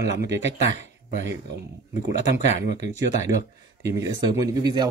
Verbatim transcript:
làm một cái cách tải và mình cũng đã tham khảo nhưng mà chưa tải được, thì mình sẽ sớm có những cái video